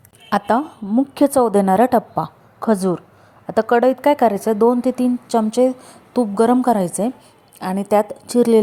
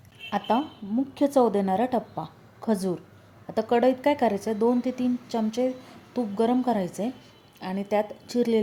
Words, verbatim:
आता मुख्य चव देणारा टप्पा खजूर. आता कढईत काय करायचं, दोन ते तीन चमचे तूप गरम करायचे आणि त्यात चिरलेले